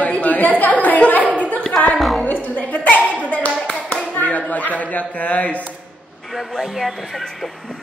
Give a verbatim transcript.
Jadi Didas kan main-main gitu kan. Wis detek-detek gitu, detek keringat. Lihat wajahnya guys. Dua buaya terus habis itu